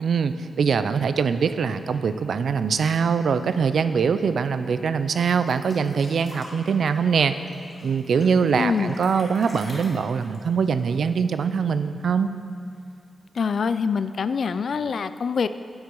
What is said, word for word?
Ừm, bây giờ bạn có thể cho mình biết là công việc của bạn ra làm sao, rồi cái thời gian biểu khi bạn làm việc ra làm sao, bạn có dành thời gian học như thế nào hông nè? Ừm, kiểu như là, bạn Ừm. có quá bận đến bộ là mình không có dành thời gian riêng cho bản thân mình hông? Trời ơi, thì mình cảm nhận á là công việc